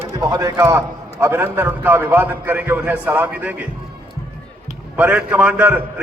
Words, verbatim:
महोदय का अभिनंदन, उनका अभिवादन करेंगे, उन्हें सलामी देंगे। Parade commander